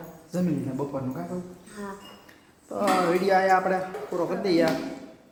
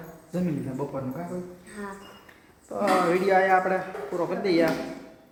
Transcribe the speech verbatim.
જમી લીધા બપોરનું કાં કોઈ? હા. તો વિડીયો આયા આપણે પૂરો કરી દઈએ.